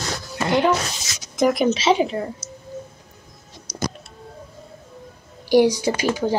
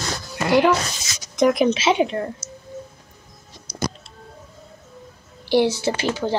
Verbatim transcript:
They don't. Their competitor is the people that